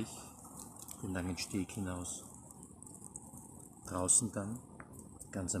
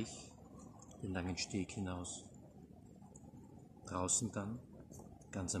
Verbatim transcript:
Den langen Steg hinaus. Draußen dann, ganz am